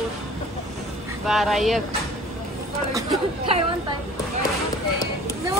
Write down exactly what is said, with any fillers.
बारा एक काय म्हणताय